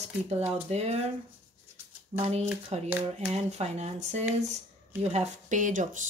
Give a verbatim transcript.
people out there. Money, career and finances. You have Page of